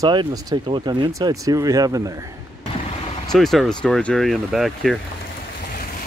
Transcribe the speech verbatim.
Side, let's take a look on the inside, see what we have in there. So we start with storage area in the back here.